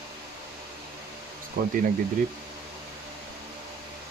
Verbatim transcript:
Mas konti nagdi-drip.